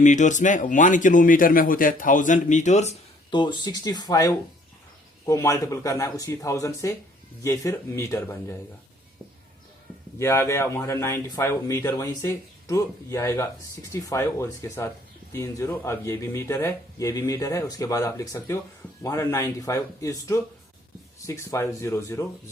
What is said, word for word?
Metres में, one kilometre में होते हैं थाउजेंड मीटर्स, तो सिक्सटी फाइव को मल्टीपल करना है उसी थाउजेंड से, ये फिर मीटर बन जाएगा। ये आ गया हमारा नाइन्टी फाइव मीटर, वहीं से टू ये आएगा सिक्सटी फाइव और इसके साथ तीन जीरो, अब ये भी मीटर है, ये भी मीटर है। उसके बाद आप लिख सकते हो one hundred ninety five is to six five zero zero